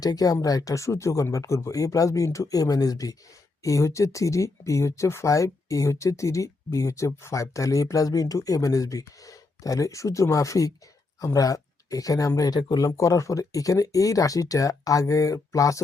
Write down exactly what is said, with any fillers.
এটাকে আমরা একটা সূত্র কনভার্ট করব, এ প্লাস বি ইন্টু এ মাইনাস বি। এ হচ্ছে থ্রি, বি হচ্ছে ফাইভ, এ হচ্ছে থ্রি, বি হচ্ছে ফাইভ, তাহলে এ প্লাস বি ইন্টু এ মাইনাস বি। তাহলে সূত্র মাফিক আমরা এখানে আমরা এটা করলাম, করার পরে এখানে এই রাশিটা আগে প্লাস